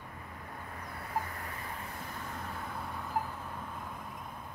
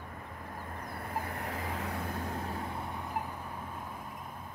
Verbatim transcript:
(no speech)